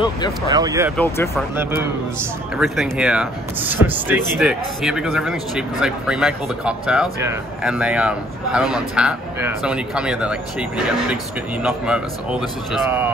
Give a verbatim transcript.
Built different. Hell yeah, built different. The booze. Everything here. So sticky. It sticks. Here because everything's cheap because they pre-make all the cocktails. Yeah. And they um have them on tap. Yeah. So when you come here, they're like cheap and you get big spit and you knock them over. So all this is just. Oh.